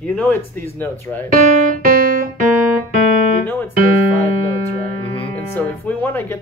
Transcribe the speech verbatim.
You know it's these notes, right? We know it's those five notes, right? Mm-hmm. And so if we want to get